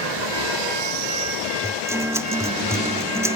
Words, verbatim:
(no speech)